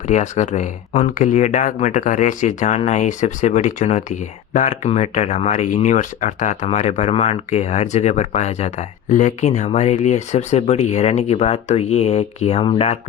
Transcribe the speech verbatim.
प्रयास कर रहे हैं। उनके लिए डार्क मैटर का रहस्य जानना ही सबसे बड़ी चुनौती है। डार्क मैटर हमारे यूनिवर्स अर्थात हमारे ब्रह्मांड के हर जगह पर पाया जाता है, लेकिन हमारे लिए सबसे बड़ी हैरानी की बात तो ये है कि हम डार्क